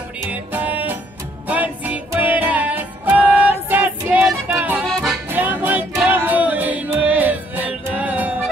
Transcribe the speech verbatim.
Cual si fueras cosa cierta, llamo al chavo y no es verdad.